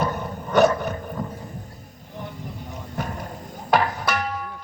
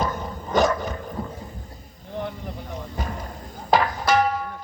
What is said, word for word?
(no speech)